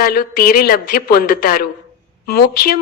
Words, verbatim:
తీరి లబ్ధి పొందుతారు. ముఖ్యం